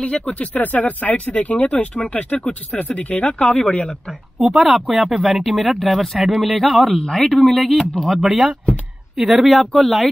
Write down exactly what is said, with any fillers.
लीजिए कुछ इस तरह से अगर साइड से देखेंगे तो इंस्ट्रूमेंट क्लस्टर कुछ इस तरह से दिखेगा, काफी बढ़िया लगता है। ऊपर आपको यहाँ पे वैनिटी मिरर ड्राइवर साइड में मिलेगा और लाइट भी मिलेगी, बहुत बढ़िया। इधर भी आपको लाइट